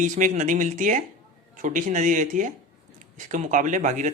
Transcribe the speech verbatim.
बीच में एक नदी मिलती है, छोटी सी नदी रहती है, इसके मुकाबले भागीरथी